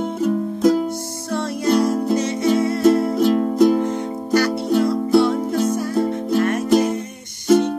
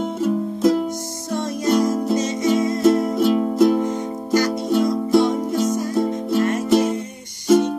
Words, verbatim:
(no speech)